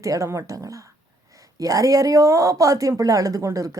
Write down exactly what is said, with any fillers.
தேட மாட்டாங்களா? யார் யாரையோ பார்த்து என் பிள்ளை அழுது கொண்டு இருக்கிற